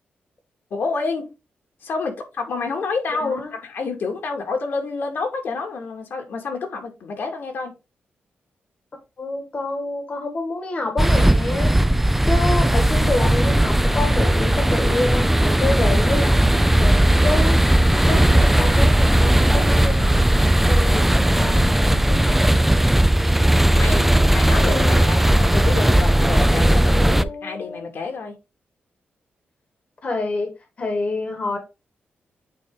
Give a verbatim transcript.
Ủa Uyên, sao mày cúp học mà mày không nói với tao? Làm hại hiệu trưởng tao gọi tao lên lên đấu hết trời đó mà sao mà sao mày cúp học mày, mày kể tao nghe coi. Ừ, con con không có muốn đi học á mẹ, chứ tại khi từ đi học thì con bị con bị như vậy với lại chứ ai đi mày mày kể coi. thì thì hồi